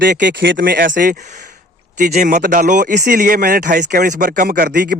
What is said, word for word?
देख के खेत में ऐसे चीज़ें मत डालो। इसीलिए मैंने अट्ठाईस इक्यावन इस बार कम कर दी कि